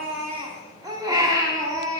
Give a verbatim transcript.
(no speech)